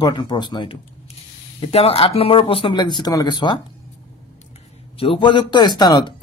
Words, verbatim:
important প্ৰশ্ন এটো এতিয়া আমাক আঠ নম্বৰৰ প্ৰশ্ন বিলাক দিছে তোমালোকে চোৱা যে উপযুক্ত স্থানত